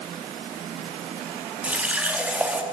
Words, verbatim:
(no speech)